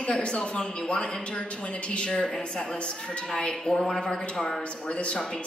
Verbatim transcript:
You got your cell phone and you want to enter to win a t-shirt and a set list for tonight, or one of our guitars, or this shopping